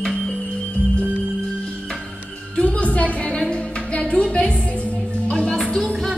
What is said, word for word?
Du musst erkennen, wer du bist und was du kannst.